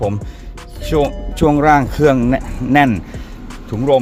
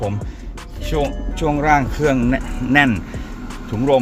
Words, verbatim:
ผมช่วงช่วงร่างเครื่องแน่นถุงลม